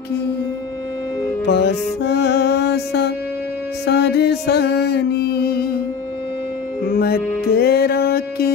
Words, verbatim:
पसा सरसनी मैं तेरा